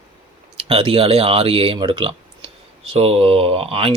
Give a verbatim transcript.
அதிகாலை ஆறு ஏஎம் எடுக்கலாம். ஸோ ஆங்கில